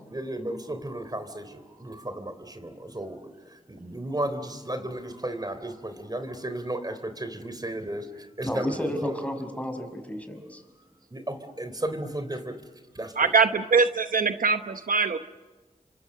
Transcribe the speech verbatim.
Yeah, yeah, but we're still pivoting the conversation. Give a fuck about this shit no more. So we wanted to just let the niggas play now at this point. Y'all niggas say there's no expectations. We say it is. It's no, we said there's no conference finals expectations. Okay, and some people feel different. That's I got the Pistons in the conference finals.